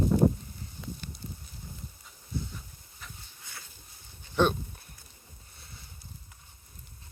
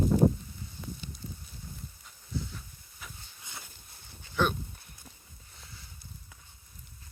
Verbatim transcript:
Who?